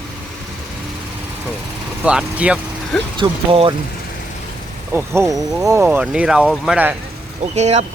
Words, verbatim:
หวานเจี๊ยบชุมพรโอ้โหนี่เราไม่ได้โอเคครับ